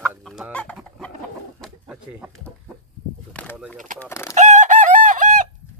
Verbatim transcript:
Anan. Aci. Tuh, kawanannya apa?